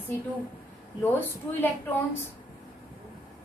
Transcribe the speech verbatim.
C two lost two electrons.